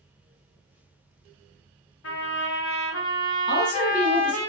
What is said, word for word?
Also, have you lived this?